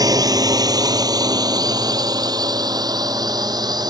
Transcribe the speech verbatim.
(no speech)